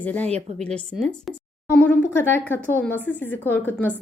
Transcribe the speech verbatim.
yapabilirsiniz. Hamurun bu kadar katı olması sizi korkutmasın.